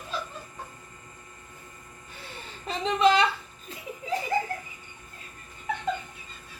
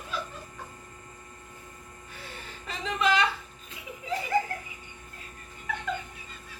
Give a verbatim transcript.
Ano ba?